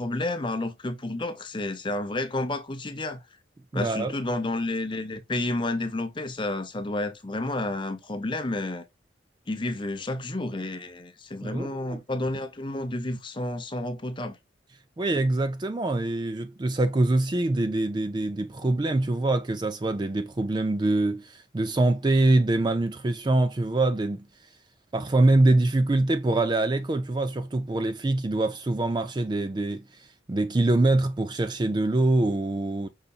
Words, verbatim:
problème, alors que pour d'autres, c'est, c'est un vrai combat quotidien. Ben, Voilà. surtout dans, dans les, les- les pays moins développés, ça, ça doit être vraiment un problème euh, qu'ils vivent chaque jour et c'est vraiment pas donné à tout le monde de vivre sans, sans eau potable. Oui, exactement. Et je- ça cause aussi des, des, des, des, des problèmes, tu vois, que ça soit des, des problèmes de, de santé, des malnutritions, tu vois, des, parfois même des difficultés pour aller à l'école, tu vois, surtout pour les filles qui doivent souvent marcher des, des, des kilomètres pour chercher de l'eau